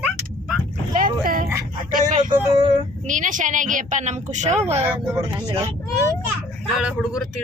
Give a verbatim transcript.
ನೀನ ಶಾನ್ಯಾಗಿ ಅಪ್ಪ ನಮ್ ಖುಷಿ ಹುಡುಗರು